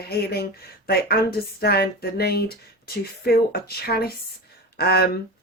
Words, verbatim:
healing. They understand the need to fill a chalice um,